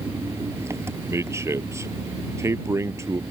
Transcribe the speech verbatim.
Mid chips, tapering to